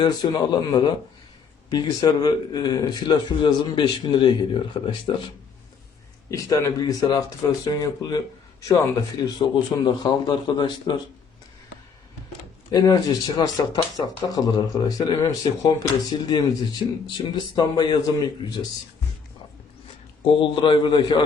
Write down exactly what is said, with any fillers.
Versiyonu alanlara bilgisayar ve e, flash yazılım beş bin liraya geliyor arkadaşlar. İki tane bilgisayar aktivasyon yapılıyor. Şu anda Philips logosunda kaldı arkadaşlar. Enerjiyi çıkarsak taksak da kalır arkadaşlar. M M C komple sildiğimiz için şimdi standby yazılımı yükleyeceğiz. Google Drive'daki